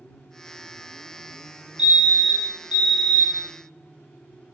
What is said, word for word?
(no speech)